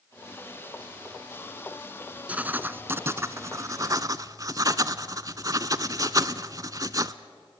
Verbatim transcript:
(no speech)